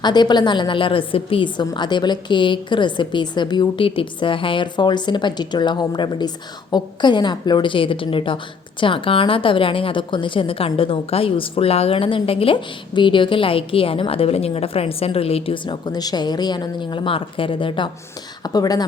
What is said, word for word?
അതേപോലെ നല്ല നല്ല റെസിപ്പീസും അതേപോലെ cake recipes, beauty tips, hair ഫോൾസിന് പറ്റിയിട്ടുള്ള ഹോം റെമഡീസ് ഒക്കെ ഞാൻ അപ്ലോഡ് ചെയ്തിട്ടുണ്ട് കേട്ടോ. കാണാത്തവരാണെങ്കിൽ അതൊക്കെ ഒന്ന് ചെന്ന് കണ്ടു നോക്കുക. യൂസ്ഫുൾ ആകണമെന്നുണ്ടെങ്കിൽ വീഡിയോയ്ക്ക് ലൈക്ക് ചെയ്യാനും അതേപോലെ നിങ്ങളുടെ ഫ്രണ്ട്സ് ആൻഡ് റിലേറ്റീവ്സിനൊക്കെ ഒന്ന് ഷെയർ ചെയ്യാനൊന്നും നിങ്ങൾ മറക്കരുത് കേട്ടോ. അപ്പോൾ ഇവിടെ